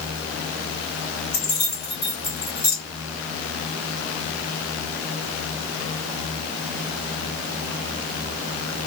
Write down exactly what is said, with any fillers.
(no speech)